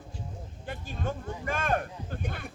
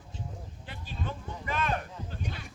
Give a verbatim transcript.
จะกินลงถุงเด้อ